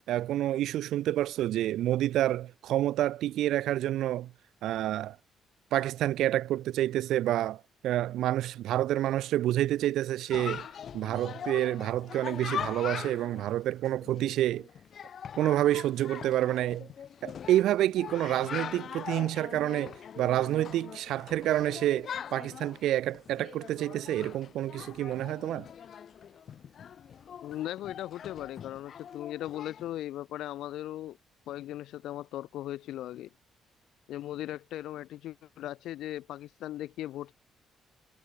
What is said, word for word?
আহ, কোনো ইস্যু শুনতে পারছো যে মোদি তার ক্ষমতা টিকিয়ে রাখার জন্য আহ পাকিস্তানকে অ্যাটাক করতে চাইতেছে, বা আহ, মানুষ ভারতের মানুষকে বুঝাইতে চাইতেছে সে ভারতের ভারতকে অনেক বেশি ভালোবাসে এবং ভারতের কোনো ক্ষতি সে কোনোভাবেই সহ্য করতে পারবে না? এইভাবে কি কোনো রাজনৈতিক প্রতিহিংসার কারণে বা রাজনৈতিক স্বার্থের কারণে সে পাকিস্তানকে অ্যাটাক করতে চাইতেছে, এরকম কোনো কিছু কি মনে হয় তোমার? উম, দেখো, এটা হতে পারে। কারণ হচ্ছে তুমি যেটা বলেছো এই ব্যাপারে আমাদেরও কয়েকজনের সাথে আমার তর্ক হয়েছিল আগে, যে মোদির একটা এরকম অ্যাটিচিউড আছে যে পাকিস্তান দেখিয়ে ভোট